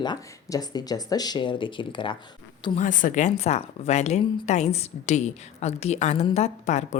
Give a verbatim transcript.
ला जास्तीत जास्त शेअर देखील करा. तुम्हा सगळ्यांचा व्हॅलेंटाईन्स डे अगदी आनंदात पार पडो.